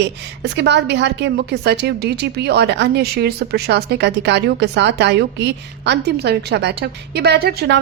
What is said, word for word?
इसके बाद बिहार के मुख्य सचिव, डीजीपी और अन्य शीर्ष प्रशासनिक अधिकारियों के साथ आयोग की अंतिम समीक्षा बैठक। ये बैठक चुनाव